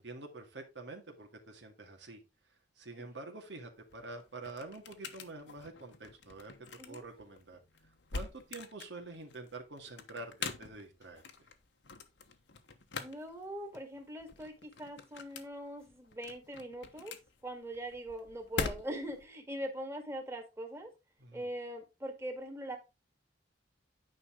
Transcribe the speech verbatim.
entiendo perfectamente por qué te sientes así. Sin embargo, fíjate, para, para darme un poquito más, más de contexto, a ver qué te puedo recomendar. ¿Cuánto tiempo sueles intentar concentrarte antes de distraerte? No, por ejemplo, estoy quizás unos veinte minutos cuando ya digo, no puedo, y me pongo a hacer otras cosas, Ujú. eh, porque, por ejemplo, la